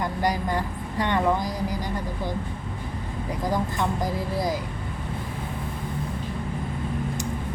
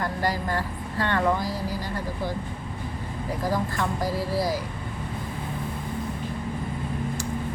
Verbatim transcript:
พันได้มาห้าร้อยอันนี้นะคะทุกคนแต่ก็ต้องทำไปเรื่อยๆ